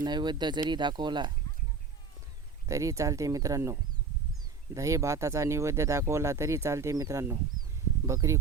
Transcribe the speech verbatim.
नैवेद्य जरी दाखवला तरी चालते मित्रांनो, दही भाताचा नैवेद्य दाखवला तरी चालते मित्रांनो. बकरी